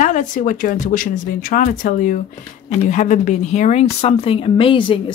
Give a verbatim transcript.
Now let's see what your intuition has been trying to tell you and you haven't been hearing. Something amazing is